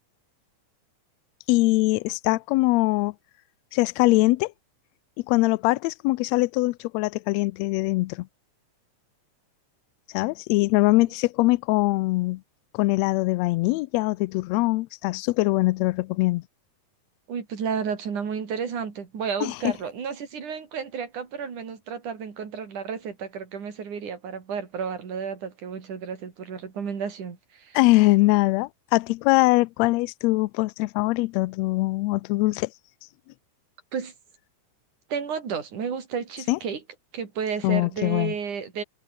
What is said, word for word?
y está como, o sea, es caliente y cuando lo partes como que sale todo el chocolate caliente de dentro, ¿sabes? Y normalmente se come con, con helado de vainilla o de turrón. Está súper bueno, te lo recomiendo. Uy, pues la verdad suena muy interesante. Voy a buscarlo. No sé si lo encuentre acá, pero al menos tratar de encontrar la receta creo que me serviría para poder probarlo. De verdad que muchas gracias por la recomendación. Eh, nada. ¿A ti cuál, cuál es tu postre favorito tu, o tu dulce? Pues tengo dos. Me gusta el ¿Sí? cheesecake, que puede ser Oh, qué bueno. de, de